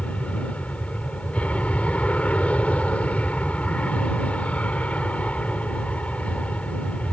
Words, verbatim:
(no speech)